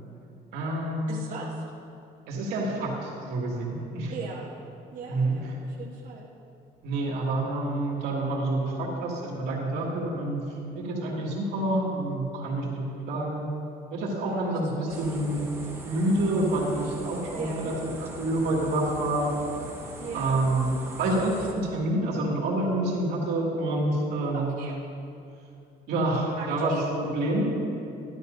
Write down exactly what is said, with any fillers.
Ähm, Ist was? Es ist ja ein Fakt, so gesehen. Ja, ja, Mhm. ja, auf jeden Fall. Ne, aber, ähm, dann weil du so gefragt hast, erst mal danke dafür. Ähm, mir geht's eigentlich super, ähm, kann mich nicht beklagen. Werde jetzt auch langsam 'n bisschen müde, weil ich auch schon Ja. relativ früh heute wach war, Ja. ähm, weil ich eigentlich 'n Termin, also 'n Online-Meeting hatte und, ähm Okay. ja, ja, was ist das Praktisch. Problem?